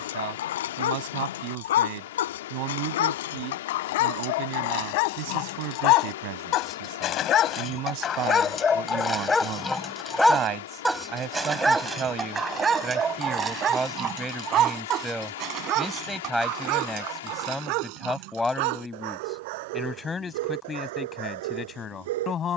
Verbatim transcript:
Child, you must not feel afraid, nor move your feet, nor open your mouth. This is for a birthday present, he said, and you must find what you want most. Besides, I have something to tell you that I fear will cause you greater pain still. This they tied to their necks with some of the tough water lily roots, and returned as quickly as they could to the turtle.